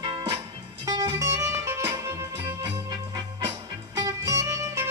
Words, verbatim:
(no speech)